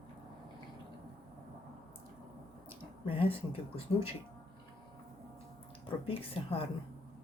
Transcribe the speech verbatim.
М'ягесенький, вкуснючий. Пропікся гарно.